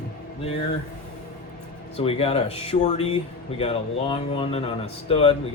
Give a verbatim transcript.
there. So we got a shorty, we got a long one on a stud, we